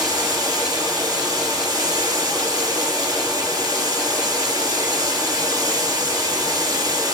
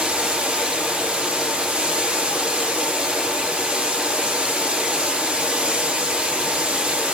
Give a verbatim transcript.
(no speech)